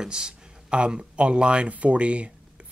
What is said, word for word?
um, on line forty,